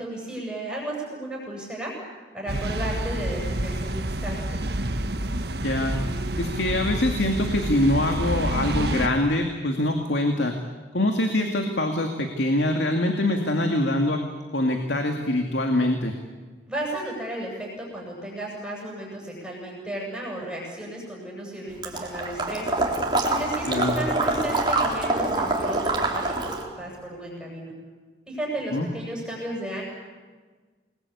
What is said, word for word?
visible, algo así como una pulsera para acordarte de, de tu instante. Ya, es que a veces siento que si no hago algo grande, pues no cuenta. ¿Cómo sé si estas pausas pequeñas realmente me están ayudando a conectar espiritualmente? Vas a notar el efecto cuando tengas más momentos de calma interna o reacciones con menos irritación al estrés. Si te sientes Ya, más presente y menos en piloto automático, vas por buen camino. Fíjate en los ¿mm? pequeños cambios de ánimo.